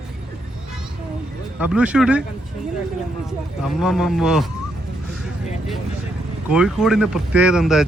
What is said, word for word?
ആ ബ്ലൂ ഷൂട് അമ്മമ്മോ. കോഴിക്കോടിന്റെ പ്രത്യേകത എന്താ